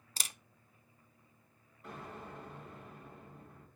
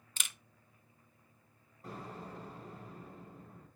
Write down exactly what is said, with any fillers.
(no speech)